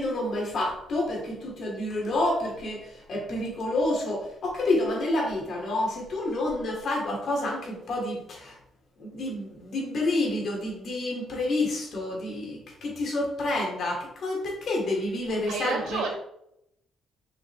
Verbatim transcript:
io non ho mai fatto, perché tutti a dire no, perché è pericoloso. Ho capito, ma nella vita, no? Se tu non fai qualcosa anche un po' di, di, di brivido, di, di imprevisto, di, che ti sorprenda, che, perché devi vivere sempre...